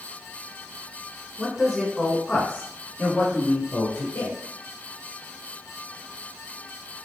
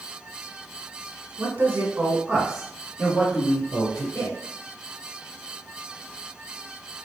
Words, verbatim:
What does it owe us? And what do we owe to it?